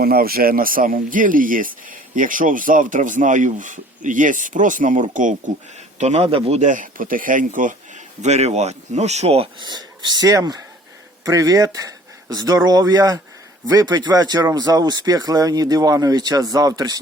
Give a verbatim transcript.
Вона вже на самом ділі є. Якщо завтра, знаю, є спрос на морковку, то треба буде потихеньку виривати. Ну що, всім привіт, здоров'я, випить вечором за успіх Леоніда Івановича завтрашнього.